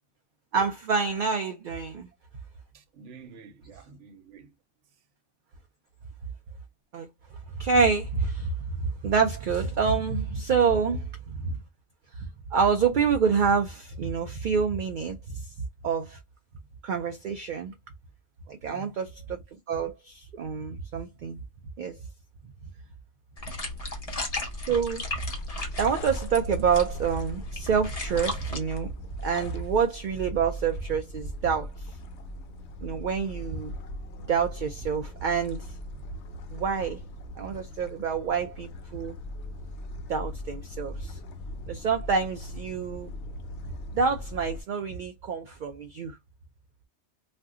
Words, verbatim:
I'm fine. How are you doing? Doing great. Yeah, I'm doing great. Okay, that's good. Um, so I was hoping we could have, you know, few minutes of conversation. Like I Okay. want us to talk about um something. Yes. So I want us to talk about um self trust, you know, and what's really about self trust is doubt. You know, when you doubt yourself and why. I want us to talk about why people doubt themselves. But sometimes you doubts might not really come from you.